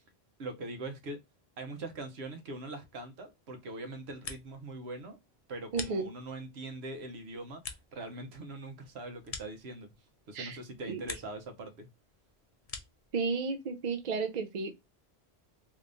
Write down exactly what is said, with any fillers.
Lo que digo es que hay muchas canciones que uno las canta porque obviamente el ritmo es muy bueno, pero como Ujú. uno no entiende el idioma, realmente uno nunca sabe lo que está diciendo. Entonces no sé si te ha Sí, interesado esa parte. sí, sí, sí, claro que sí.